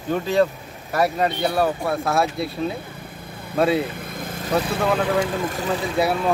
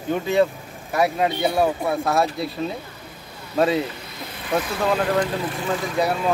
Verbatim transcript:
UTF Kakinada జిల్లా ఉప సహాధ్యక్షుడిని. మరి ప్రస్తుతం ఉన్నటువంటి ముఖ్యమంత్రి జగన్మోహన్